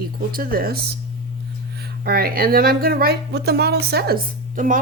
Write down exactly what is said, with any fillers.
equal to this. All right, and then I'm going to write what the model says. The model